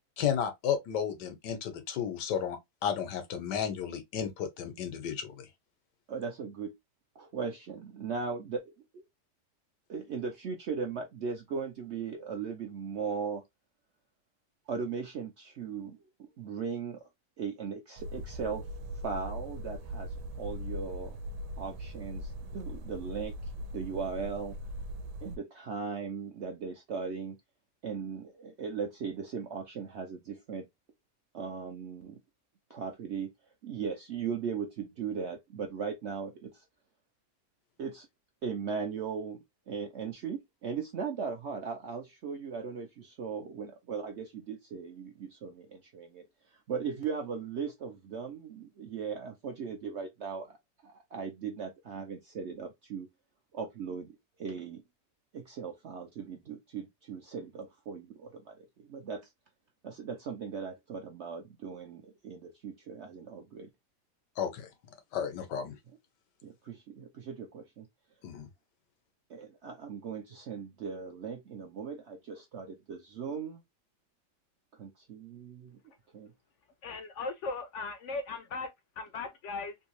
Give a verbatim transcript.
can I upload them into the tool so don't, I don't have to manually input them individually? Oh, that's a good question. Now, the, in the future, there might, there's going to be a little bit more automation to bring a, an Excel file that has all your options, the, the link, the U R L, and the time that they're starting. And let's say the same auction has a different um, property. Yes, you'll be able to do that. But right now, it's it's a manual entry, and it's not that hard. I'll, I'll show you. I don't know if you saw when. Well, I guess you did say you, you saw me entering it. But if you have a list of them, yeah. Unfortunately, right now, I, I did not. I haven't set it up to upload a Excel file to be do, to to set it up for you automatically. But that's that's that's something that I thought about doing in the future as an upgrade. Okay. All right. No problem. Yeah, appreciate appreciate your question. Mm-hmm. And I, I'm going to send the link in a moment. I just started the Zoom. Continue. Okay. And also, uh, Nate, I'm back. I'm back, guys.